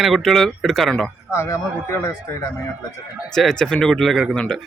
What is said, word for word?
അങ്ങനെ കുട്ടികൾ എടുക്കാറുണ്ടോ? എച്ച് എഫിന്റെ കുട്ടികളൊക്കെ എടുക്കുന്നുണ്ട്.